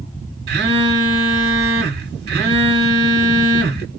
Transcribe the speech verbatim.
(no speech)